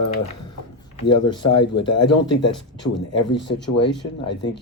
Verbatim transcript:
uh, the other side with that. I don't think that's true in every situation. I think